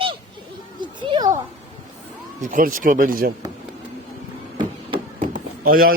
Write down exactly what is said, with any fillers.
İtiyor. Yukarı çıkıyor, ben yiyeceğim. Ayağı